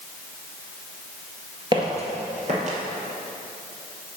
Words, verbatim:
(no speech)